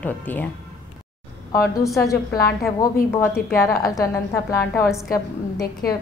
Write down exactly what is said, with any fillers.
होती है। और दूसरा जो प्लांट है वो भी बहुत ही प्यारा अल्टरनंथा प्लांट है और इसका देखिए